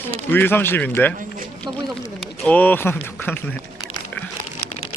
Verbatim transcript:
구이 삼십인데? 나 구이 삼십인데? 오 똑같네.